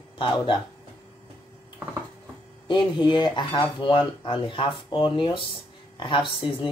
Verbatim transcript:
powder. In here I have one and a half onions. I have seasoning